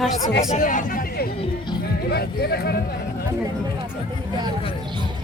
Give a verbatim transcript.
হাঁস চলছে।